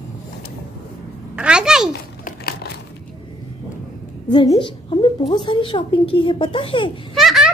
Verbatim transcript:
आ गई। जनीश, हमने बहुत सारी शॉपिंग की है, पता है? हाँ,